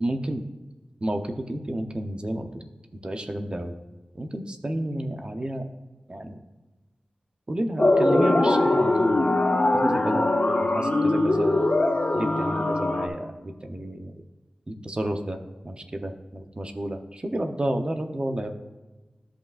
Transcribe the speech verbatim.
ممكن موقفك انت، ممكن زي ما قلت لك انت عشره جامده قوي، ممكن تستني عليها يعني. قولي لها كلميها وش كده على طول، كذا كذا، انا حاسس كذا كذا، ليه بتعملي كذا معايا، ليه بتعملي ليه التصرف ده، انا مش كده، انا كنت مشغوله. شوفي ردها، والله الرد هو اللي هيرد.